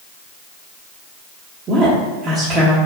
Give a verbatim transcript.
"What?" asked Carol.